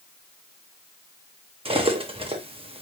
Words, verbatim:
(no speech)